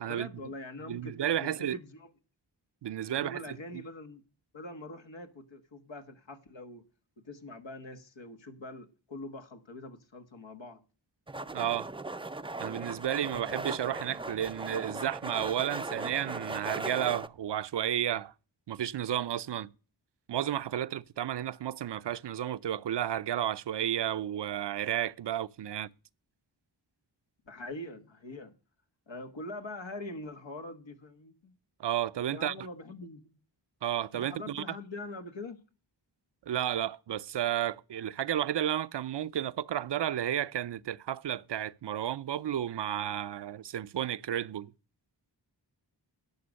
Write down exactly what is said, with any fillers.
انا بجد بال- والله، يعني انا ممكن بالنسبه لي بحس ناخد زوم بالنسبه لي زوم بحس الاغاني، بدل بدل ما اروح هناك وتشوف بقى في الحفله و... وتسمع بقى ناس، وتشوف بقى ال- كله بقى خلطبيطه بتصلصه مع بعض. اه انا بالنسبه لي ما بحبش اروح هناك لان الزحمه اولا، ثانيا هرجله وعشوائيه، مفيش نظام اصلا. معظم الحفلات اللي بتتعمل هنا في مصر ما فيهاش نظام، وبتبقى كلها هرجله وعشوائيه وعراك بقى وخناقات. ده حقيقه، ده حقيقه. آه كلها بقى هري من الحوارات دي، فاهم؟ اه طب انت يعني انا ما بحب. اه طب انت انت حضرت بتبقى لحد يعني قبل كده؟ لا لا بس آه، الحاجة الوحيدة اللي أنا كان ممكن أفكر أحضرها اللي هي كانت الحفلة بتاعت مروان بابلو مع سيمفونيك ريد بول.